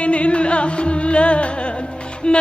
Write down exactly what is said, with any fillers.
الأحلام